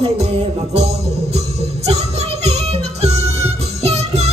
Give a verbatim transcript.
ให้แม่มาก่อน